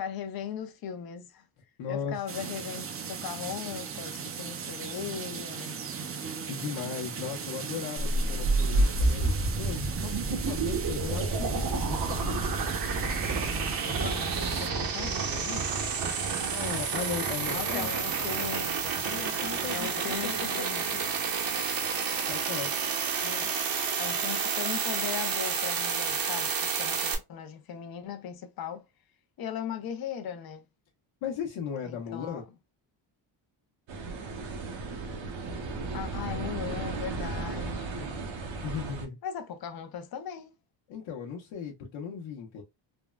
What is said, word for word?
revendo filmes. Nossa. Eu ficava revendo Pocahontas, Sereia. Demais, nossa, eu adorava esse super empoderador pra mim, sabe? Porque é uma personagem feminina principal e ela é uma guerreira, né? Mas esse não é da Então, Mulan? ah, é verdade. Mas a Pocahontas também. Então, eu não sei, porque eu não vi, entende?